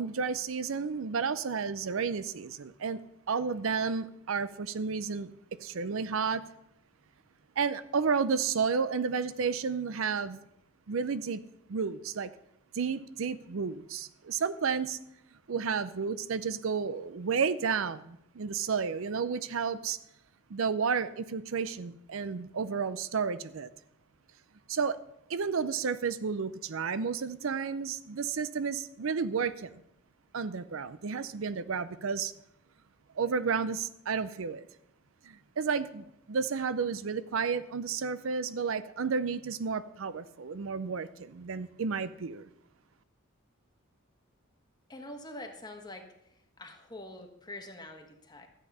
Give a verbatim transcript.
dry season, but also has a rainy season, and all of them are for some reason extremely hot. And overall, the soil and the vegetation have really deep roots, like deep, deep roots. Some plants will have roots that just go way down in the soil, you know, which helps the water infiltration and overall storage of it. So even though the surface will look dry most of the times, the system is really working underground. It has to be underground because overground is I don't feel it. It's like the Cerrado is really quiet on the surface, but like underneath is more powerful and more working than it might appear. And also, that sounds like a whole personality type.